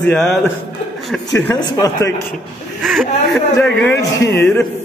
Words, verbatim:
Tira as fotos aqui. Já ganha dinheiro.